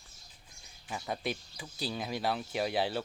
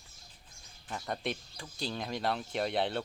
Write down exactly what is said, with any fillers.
ถ้าติดทุกกิ่งนะพี่น้องเขียวใหญ่ลก